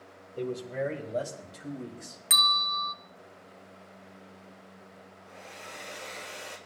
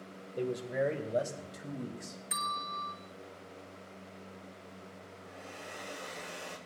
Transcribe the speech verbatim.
They was married in less than two weeks.